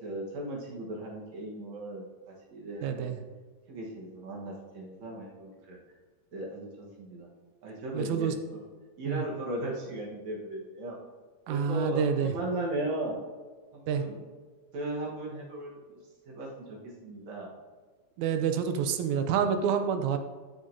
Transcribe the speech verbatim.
그 젊은 친구들 하는 게임을 같이 이래 네네. 휴게실에서 만나서 재미삼아 해보니까 네, 아주 좋습니다. 아니, 저도 네, 저도 일하러 돌아갈 시간이 되거든요. 아, 네네. 만나면 네. 더 한번 해볼 해봤으면 좋겠습니다. 네네, 저도 좋습니다. 다음에 또 한 번 더.